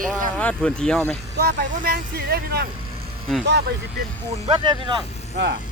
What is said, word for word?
ว่าพื้นที่เฮาไหมว่าไปว่าแมงสีได้พี่น้องว่าไปสิเป็นปูนเบิดได้พี่น้อง